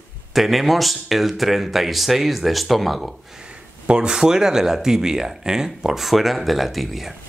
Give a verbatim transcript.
tenemos el treinta y seis de estómago, por fuera de la tibia, ¿eh? por fuera de la tibia.